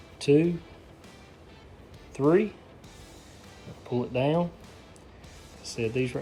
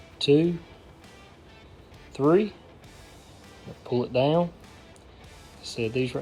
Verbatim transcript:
two, three. Pull it down. I said these